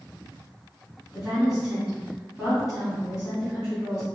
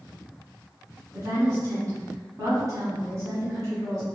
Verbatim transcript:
The band is tent, while the town plays and the country girls